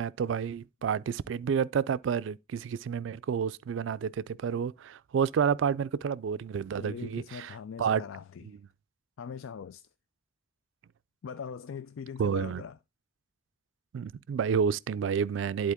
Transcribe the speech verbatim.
मैं तो भाई पार्टिसिपेट भी करता था, पर किसी किसी में मेरे को होस्ट भी बना देते थे, पर वो होस्ट वाला पार्ट मेरे को थोड़ा बोरिंग लगता था, मेरी क्योंकि किस्मत हमेशा पार्ट खराब थी। हमेशा होस्ट। बता, होस्टिंग एक्सपीरियंस को कैसा लग रहा? भाई होस्टिंग, भाई मैंने